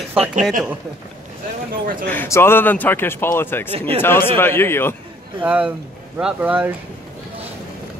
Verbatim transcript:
Fuck NATO. Does anyone know where to look? So other than Turkish politics, can you tell us about Yu-Gi-Oh? Um, Rat Barrage.